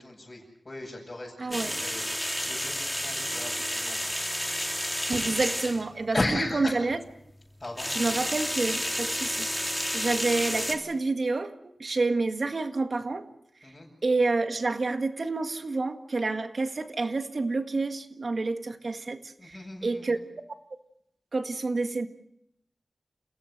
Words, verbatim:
Toons, oui. Oui, j'adorais. Ah ouais. Exactement. Et ben, quand j'allais, je me rappelle que j'avais la cassette vidéo chez mes arrière-grands-parents mm-hmm. et euh, je la regardais tellement souvent que la cassette est restée bloquée dans le lecteur cassette mm-hmm. et que quand ils sont décédés,